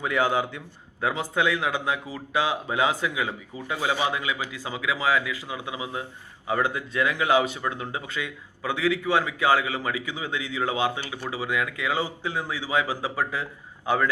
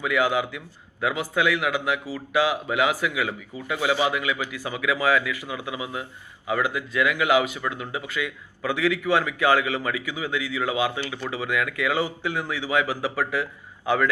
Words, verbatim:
വലിയ യാഥാർത്ഥ്യം ധർമ്മസ്ഥലയിൽ നടന്ന കൂട്ട ബലാത്സംഗങ്ങളും കൂട്ട കൊലപാതകങ്ങളെ പറ്റി സമഗ്രമായ അന്വേഷണം നടത്തണമെന്ന് അവിടുത്തെ ജനങ്ങൾ ആവശ്യപ്പെടുന്നുണ്ട്. പക്ഷേ പ്രതികരിക്കുവാൻ മിക്ക ആളുകളും മടിക്കുന്നു എന്ന രീതിയിലുള്ള വാർത്തകൾ റിപ്പോർട്ട് വരുന്നതാണ്. കേരളത്തിൽ നിന്ന് ഇതുമായി ബന്ധപ്പെട്ട് അവിടെ